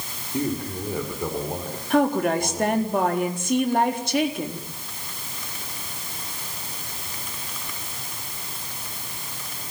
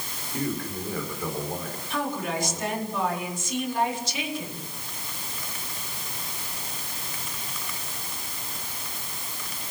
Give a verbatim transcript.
You can live a double life. How could I stand by and see life taken?